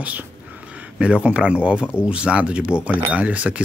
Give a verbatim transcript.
Melhor comprar nova ou usada de boa qualidade. Essa aqui